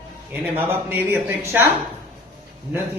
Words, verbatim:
એને મા બાપની એવી અપેક્ષા નથી.